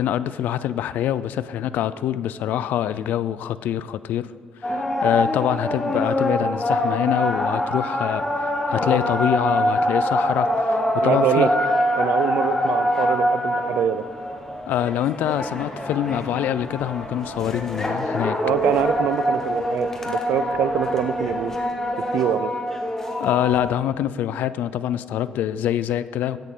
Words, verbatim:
أنا أرض في الواحات البحرية وبسافر هناك على طول. بصراحة الجو خطير خطير. آه، طبعا هتبقى هتبعد عن الزحمة هنا وهتروح، آه، هتلاقي طبيعة وهتلاقي صحراء. وطبعا عايز اقول لك، في انا اول مره اسمع عن حوار الواحات البحريه ده. آه، لو أنت سمعت فيلم أبو علي قبل كده، هم كانوا مصورين هناك. اه كان عارف ان هم كانوا في الواحات، بس انا تخيلت مثلا ممكن يبقوا في سيوه مثلا. آه لا، ده هما كانوا في الواحات، وأنا طبعا استغربت زي زيك كده.